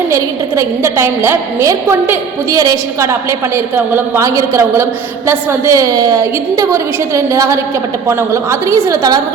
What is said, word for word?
நெருங்கிட்டு இருக்கிற இந்த டைமில் மேற்கொண்டு புதிய ரேஷன் கார்டு அப்ளை பண்ணியிருக்கிறவங்களும் வாங்கியிருக்கிறவங்களும் ப்ளஸ் வந்து இந்த ஒரு விஷயத்தில் நிராகரிக்கப்பட்டு போனவங்களும் அதுலேயும் சில தளர்வுகள்